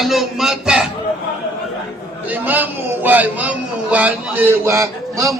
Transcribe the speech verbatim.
Mọ́kà ìmáàmù wa ìmáàmù wa nílé wa.